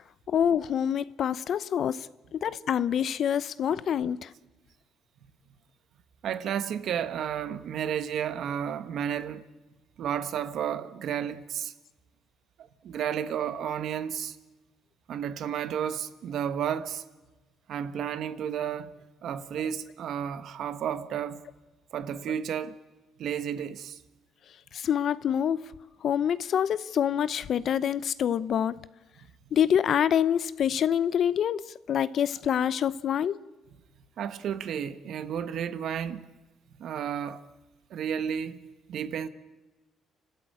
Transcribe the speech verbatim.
Oh, homemade pasta sauce. That's ambitious. What kind? A classic uh, uh, marriage uh, manner, lots of uh, garlics, garlic uh, onions, and the tomatoes. The works. I'm planning to the uh, freeze uh, half of the for the future lazy days. Smart move. Homemade sauce is so much better than store bought. Did you add any special ingredients like a splash of wine? Absolutely, a good red wine uh, really depends